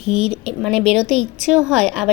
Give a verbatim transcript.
ভিড় মানে বেরোতে ইচ্ছেও হয়, আবার